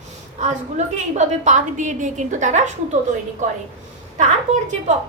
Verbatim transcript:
আঁশগুলোকে এইভাবে পাক দিয়ে দিয়ে কিন্তু তারা সুতো তৈরি করে। তারপর যে